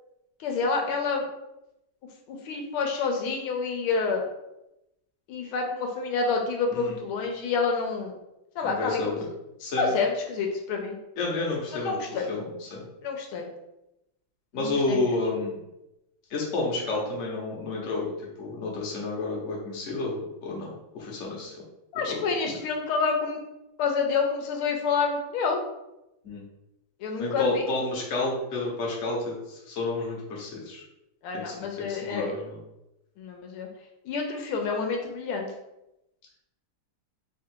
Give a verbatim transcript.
Quer dizer, ela ela o f o filho foge sozinho e, eh, e vai para uma família adotiva para Uhum. muito longe e ela não sei lá, Não está vês ali outra. Sim. pois é, muito esquisito isso para mim. Eu, eu não Não gostei não muito do gostei, filme, sim. não gostei, não Mas gostei o mesmo. esse Paul Mescal também não, não entrou tipo noutra cena agora bué conhecida ou, ou não? Ou foi só nesse filme? Por Acho que acaso foi não neste sei. filme que agora como por causa dele começas a ouvir falar muito nele. Hum. Eu Bem, nunca Paulo, vi Paulo Mescal, Pedro Pascal, te- são nomes muito parecidos. ah Tem que não, se, mas tem que se é é lembrar, não é? não, mas é e outro filme é O Homem Brilhante.